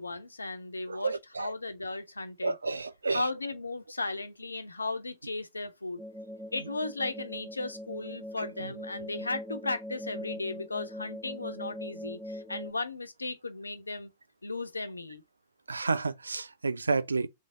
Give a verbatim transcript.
once and they watched how the adults hunted, how they moved silently, and how they chased their food. It was like a nature school for them, and they had to practice every day because hunting was not easy, and one mistake could make them lose their meal. Exactly.